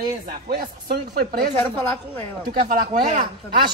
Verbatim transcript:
Presa. Foi essa Sônia que foi presa? Eu quero falar com ela. Tu quer falar com ela? Acho